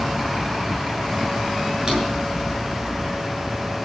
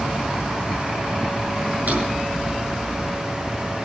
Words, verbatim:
(no speech)